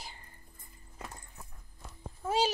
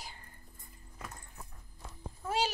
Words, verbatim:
Really?